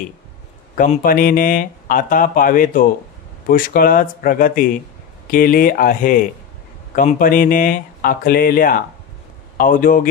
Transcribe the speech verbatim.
कंपनीने आता पावेतो पुष्कळच प्रगती केली आहे. कंपनीने आखलेल्या औद्योगिक